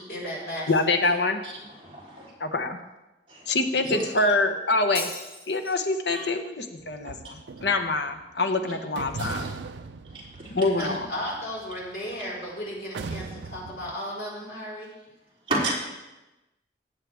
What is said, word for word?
Y'all did that one? Okay. She sent it for, oh wait. You know she sent it? When did she send this? Never mind. I'm looking at the wrong time. Moving on. All those were there, but we didn't get a chance to talk about all of them, Murray.